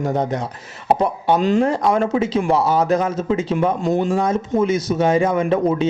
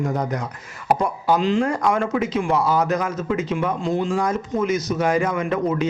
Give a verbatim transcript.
അദ്ദേഹം. അപ്പോൾ അന്ന് അവനെ പിടിക്കുമ്പോൾ ആദ്യകാലത്ത് പിടിക്കുമ്പോൾ മൂന്ന് നാല് പോലീസുകാർ അവൻ്റെ ഒടി